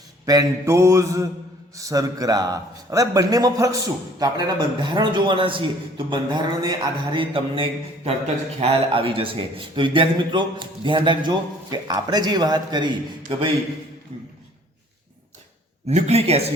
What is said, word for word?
Pentose, શર્કરા. હવે બંનેમાં ફરક શું? તો આપણે એના બંધારણ જોવાના છીએ. તો બંધારણને આધારે તમને તરત જ ખ્યાલ આવી જશે. તો વિદ્યાર્થી મિત્રો ધ્યાન રાખજો કે આપણે જે વાત કરી કે ભાઈ ન્યુક્લિક એસિડ